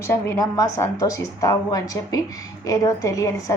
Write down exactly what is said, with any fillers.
వినమ్మా సంతోషిస్తావు అని చెప్పి ఏదో తెలియని